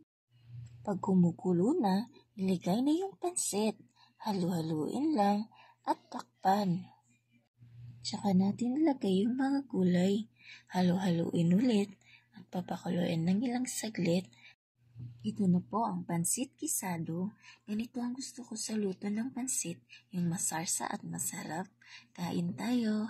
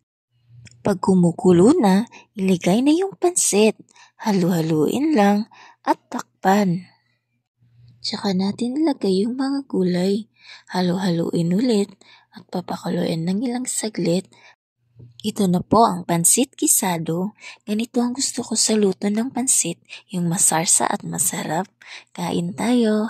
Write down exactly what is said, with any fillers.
Pag kumukulo na, iligay na yung pansit. Halu-haluin lang at takpan. Tsaka natin ilagay yung mga gulay. Halu-haluin ulit at papakuluin ng ilang saglit. Ito na po ang pansit gisado. Ganito ang gusto ko sa luto ng pansit, yung masarsa at masarap. Kain tayo!